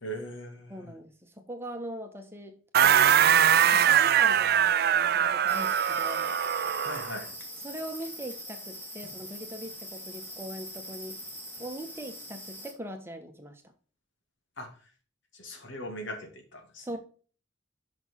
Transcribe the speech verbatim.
へえ。そうなんです。そこがあの私、世界遺産とかが大好きで、はいはい、それを見ていきたくって、そのプリトビッチェ国立公園のとこにを見ていきたくってクロアチアに行きました。あ、じゃあそれをめがけていたんですね。そう